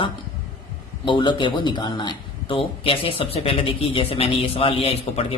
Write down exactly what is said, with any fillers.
बहुलक है वो निकालना है। तो कैसे, सबसे पहले देखिए, जैसे मैंने ये सवाल लिया, इसको पढ़ के